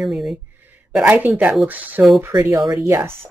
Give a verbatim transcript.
maybe. But I think that looks so pretty already. Yes,